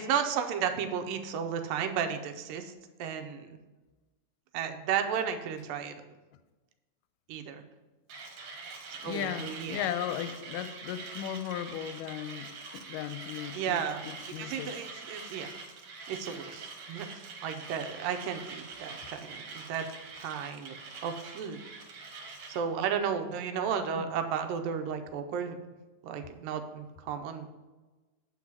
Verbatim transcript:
It's not something that people eat all the time, but it exists, and uh, that one I couldn't try it either. So Yeah, yeah, yeah, well, like that's that's more horrible than than to to yeah, to because it, sneeze it. it's, it's yeah, it's a worse. Like that, I can't eat that kind that kind of food. So I don't know. Do you know a lot about other like awkward, like not common